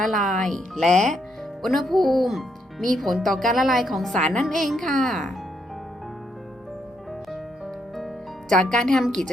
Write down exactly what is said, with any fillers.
ละลายและอุณหภูมิมีผลต่อการละลายของสารนั่นเองค่ะจากการทำกิจ